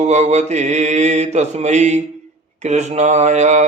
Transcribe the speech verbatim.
भगवते तस्मै कृष्णाय